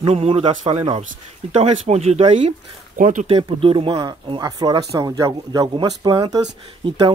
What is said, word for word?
no mundo das Phalaenopsis. Então, respondido aí, quanto tempo dura uma, uma, a floração de, de algumas plantas. Então,